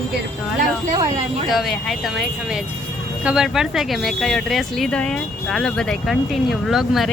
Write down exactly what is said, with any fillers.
તો હવે હાય તમારી સામે ખબર પડશે કે મેં કયો ડ્રેસ લીધો હે. તો હાલો બધા કન્ટિન્યુ વ્લોગમાં